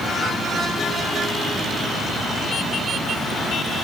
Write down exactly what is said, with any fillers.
(no speech)